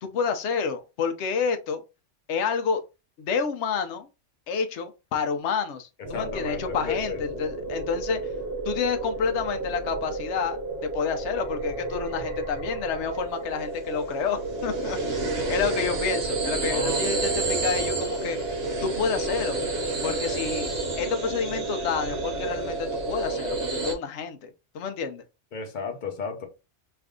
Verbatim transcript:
tú puedes hacerlo, porque esto es algo de humano hecho para humanos, ¿tú me entiendes? Hecho para gente, entonces, entonces tú tienes completamente la capacidad de poder hacerlo, porque es que tú eres una gente también, de la misma forma que la gente que lo creó. Es lo que yo pienso, es lo que yo intento explicar a ellos, como que tú puedes hacerlo, porque si estos procedimientos dan, es porque realmente tú puedes hacerlo, porque tú eres una gente, ¿tú me entiendes? Exacto, exacto.